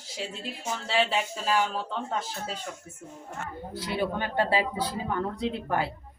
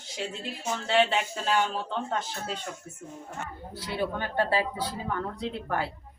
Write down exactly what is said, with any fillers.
সে যদি ফোন দেয় দায়িত্ব নেওয়ার মতন তার সাথে সবকিছু সেই রকম একটা দায়িত্বশীল মানুষ যদি পায়